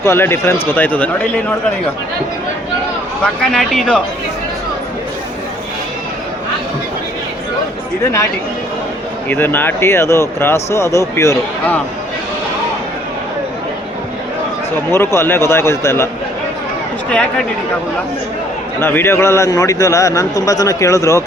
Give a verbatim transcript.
ಅಲ್ಲೇ ಡಿಫ್ರೆನ್ಸ್ ಗೊತ್ತಾಯ್ತದೆ ನೋಡಿ. ಇಲ್ಲಿ ನೋಡ್ಕೊಳ್ಳಿ, ಈಗ ಪಕ್ಕ ನಾಟಿ ಇದು ಇದು ನಾಟಿ ಇದು ನಾಟಿ ಅದು ಕ್ರಾಸು, ಅದು ಪ್ಯೂರು. ಹಾಂ, ಸೊ ಮೂರಕ್ಕೂ ಅಲ್ಲೇ ಗೊತ್ತಾಗೋದಿತ್ತ ಎಲ್ಲ. ಇಷ್ಟು ಯಾಕೆ ಅಲ್ಲ, ವೀಡಿಯೋಗಳೆಲ್ಲ ಹಂಗೆ ನೋಡಿದ್ವಲ್ಲ, ನಾನು ತುಂಬ ಜನ ಕೇಳಿದ್ರು